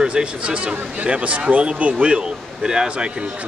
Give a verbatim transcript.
System, they have a scrollable wheel that as I can